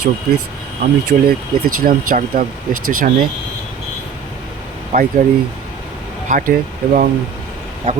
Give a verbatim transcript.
চব্বিশ আমি চলে এসেছিলাম চাকদা স্টেশনে পাইকারি হাটে এবং এখন